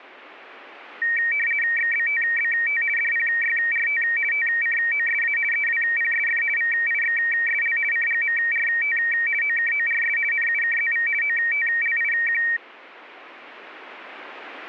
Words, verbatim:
(no speech)